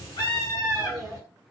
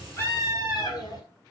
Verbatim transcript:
(no speech)